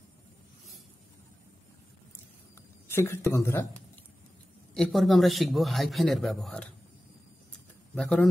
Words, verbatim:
শিক্ষার্থী বন্ধুরা, এই পর্বে আমরা শিখব হাইফেনের ব্যবহার। ব্যাকরণ